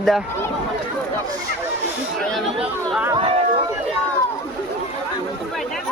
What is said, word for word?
Da.